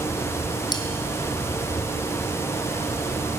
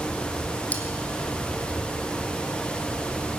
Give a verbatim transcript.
(no speech)